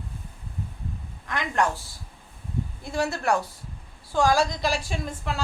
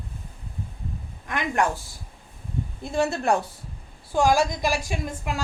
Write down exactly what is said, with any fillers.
And blouse. இது வந்து blouse. So அழகு கலெக்ஷன் மிஸ் பண்ண